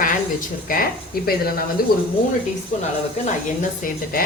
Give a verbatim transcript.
Pan வச்சுருக்கேன். இப்போ இதில் நான் வந்து ஒரு மூணு டீஸ்பூன் அளவுக்கு நான் எண்ணெய் சேர்த்துட்டேன்.